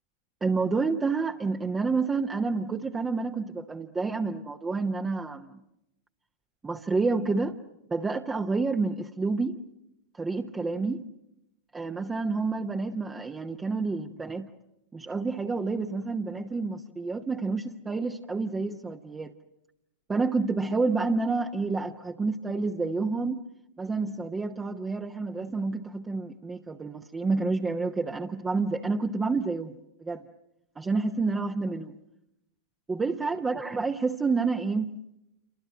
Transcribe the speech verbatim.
الموضوع انتهى إن إن أنا مثلًا أنا من كتر فعلًا ما أنا كنت بابقى متضايقة من موضوع إن أنا مصرية وكده، بدأت أغيّر من أسلوبي، طريقة كلامي. آآ مثلًا هُم البنات ما يعني كانوا البنات مش قصدي حاجة والله، بس مثلًا البنات المصريات ما كانوش stylish أوي زي السعوديات، فأنا كنت باحاول بقى إن أنا إيه، لأ هاكون stylish زيّهم. مثلًا السعودية بتقعد وهي رايحة المدرسة ممكن تحط م makeup، المصريين ما كانوش بيعملوا كده، أنا كنت باعمل زي أنا كنت باعمل زيّهم بجد، عشان أحس إن أنا واحدة منهم. وبالفعل بدأوا بقى يحسّوا إن أنا إيه،